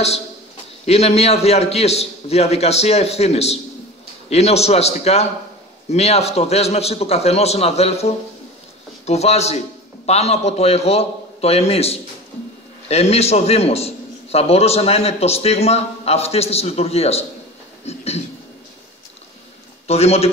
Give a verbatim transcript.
είναι μια διαρκής διαδικασία ευθύνης. Είναι ουσιαστικά μια αυτοδέσμευση του καθενός συναδέλφου που βάζει πάνω από το εγώ το εμείς. Εμείς ο Δήμος θα μπορούσε να είναι το στίγμα αυτής της λειτουργίας. Το Δημοτικό